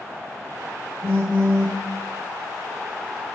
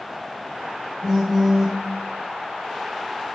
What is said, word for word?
(no speech)